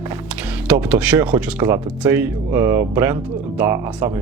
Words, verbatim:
Тобто, що я хочу сказати, цей е, бренд, да, а саме